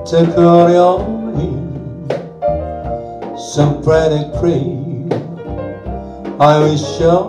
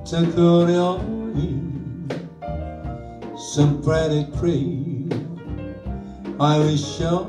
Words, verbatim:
这颗流萤像 pretty cream， I will show